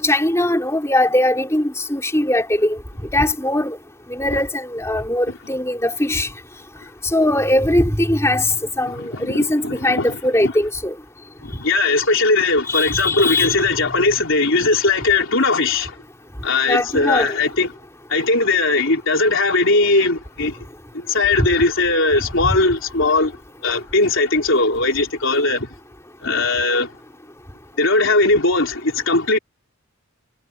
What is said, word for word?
China, no, we are they are eating sushi. We are telling it has more minerals and uh, more thing in the fish. So everything has some reasons behind the food. I think so. Yeah, especially the, for example, we can see the Japanese they use this like a tuna fish. Uh, Yeah, it's tuna. uh, I think I think the, it doesn't have any inside. There is a small small uh, pins. I think so. Why just call? Uh, uh, they don't have any bones. It's complete.